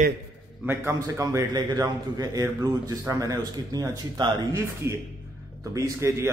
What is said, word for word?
मैं कम से कम वेट लेके जाऊं, क्योंकि एयर ब्लू जिस तरह मैंने उसकी इतनी अच्छी तारीफ की है, तो बीस के जी